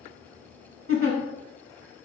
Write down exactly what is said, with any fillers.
(no speech)